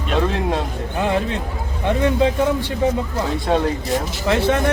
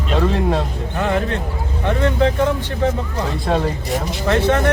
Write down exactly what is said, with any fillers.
અરવિંદ નામ છે. હા અરવિંદ અરવિંદભાઈ કરમશીભાઈ મકવાણા. પૈસા લઈ ગયા? પૈસા